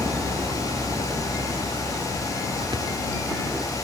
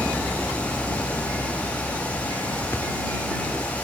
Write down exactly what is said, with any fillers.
(no speech)